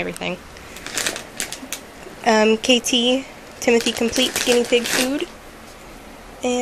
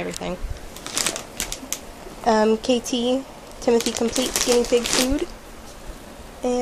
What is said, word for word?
everything. Um, K T, Timothy Complete Guinea Pig Food.